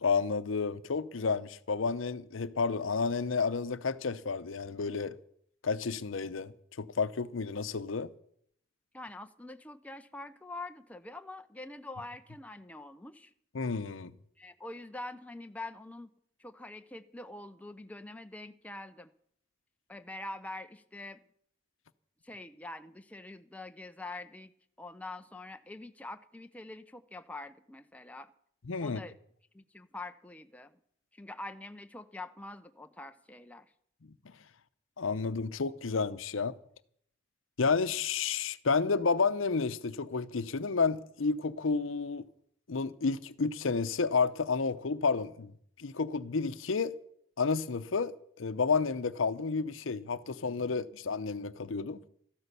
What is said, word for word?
Anladım. Çok güzelmiş. Babaannen, he, pardon, anneannenle aranızda kaç yaş vardı? Yani böyle kaç yaşındaydı? Çok fark yok muydu? Nasıldı? Yani aslında çok yaş farkı vardı tabii ama gene de o erken anne olmuş. Hmm. E, o yüzden hani ben onun çok hareketli olduğu bir döneme denk geldim. E, beraber işte şey yani dışarıda gezerdik. Ondan sonra ev içi aktiviteleri çok yapardık mesela. O da Hmm. benim için farklıydı. Çünkü annemle çok yapmazdık o tarz şeyler. Anladım. Çok güzelmiş ya. Yani ş- ben de babaannemle işte çok vakit geçirdim. Ben ilkokulun ilk üç senesi artı anaokulu, pardon, ilkokul bir iki ana sınıfı e, babaannemde kaldım gibi bir şey. Hafta sonları işte annemle kalıyordum.